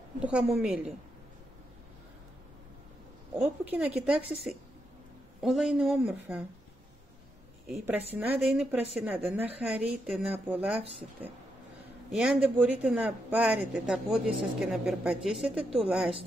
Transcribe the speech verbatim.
το χαμομήλι. Όπου και να κοιτάξεις, όλα είναι όμορφα. Η πρασινάδα είναι πρασινάδα. Να χαρείτε, να απολαύσετε. Εάν δεν μπορείτε να πάρετε τα πόδια σας και να περπατήσετε, τουλάχιστον